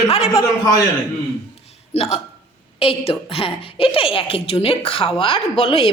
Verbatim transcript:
আরে বাবা খাওয়া যায় নাকি? না এই তো হ্যাঁ, এটা এক একজনের খাওয়ার বলো